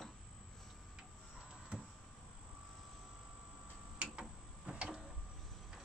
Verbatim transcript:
(no speech)